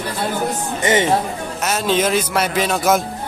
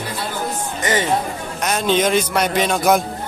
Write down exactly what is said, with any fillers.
Hey, and here is my pen, uncle.